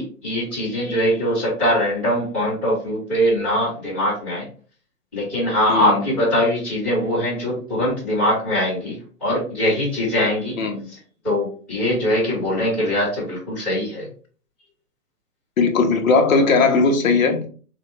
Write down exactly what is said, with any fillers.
ये चीजें जो है कि हो सकता है रैंडम पॉइंट ऑफ व्यू पे ना दिमाग में आए, लेकिन हाँ हम्म। आपकी बताई हुई चीजें वो हैं जो तुरंत दिमाग में आएंगी और यही चीजें आएंगी। हम्म। तो ये जो है कि बोलने के लिहाज से बिल्कुल सही है। बिल्कुल बिल्कुल, आपका भी कहना बिल्कुल सही है।